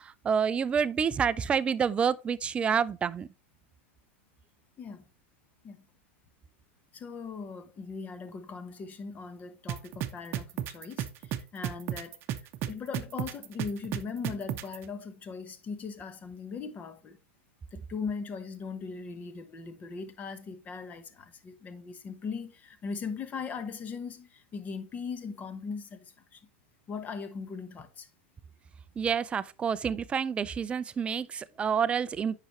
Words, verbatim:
uh, you would be satisfied with the work which you have done. Yeah, yeah. So we had a good conversation on the topic of paradox of choice, and that, but also you should remember that paradox of choice teaches us something very powerful. The too many choices don't really, really lib- liberate us; they paralyze us. We- When we simply, when we simplify our decisions, we gain peace and confidence and satisfaction. What are your concluding thoughts? Yes, of course. Simplifying decisions makes uh, or else imp-